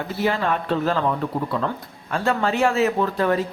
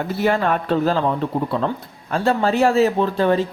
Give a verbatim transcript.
தகுதியான ஆட்களுக்கு தான் நம்ம வந்து கொடுக்கணும். அந்த மரியாதையை பொறுத்த வரைக்கும்